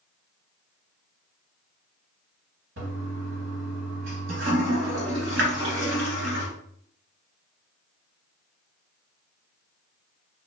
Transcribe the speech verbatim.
(no speech)